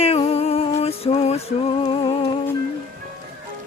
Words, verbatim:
우소서